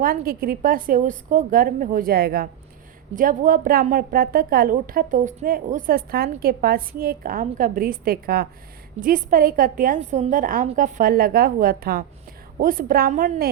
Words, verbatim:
भगवान की कृपा से उसको गर्म हो जाएगा। जब वह ब्राह्मण प्रातःकाल उठा तो उसने उस स्थान के पास ही एक आम का वृक्ष देखा जिस पर एक अत्यंत सुंदर आम का फल लगा हुआ था। उस ब्राह्मण ने